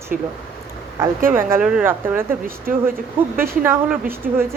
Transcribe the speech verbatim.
ছিল। কালকে ব্যাঙ্গালোরে রাত্রেবেলাতে বৃষ্টিও হয়েছে, খুব বেশি না হলেও বৃষ্টি হয়েছে।